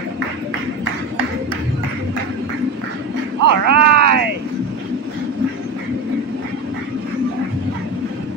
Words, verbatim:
All right.